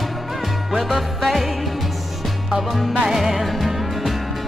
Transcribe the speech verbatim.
with the face of a man.